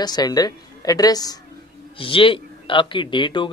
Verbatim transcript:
Sender address, ये आपकी date हो गई।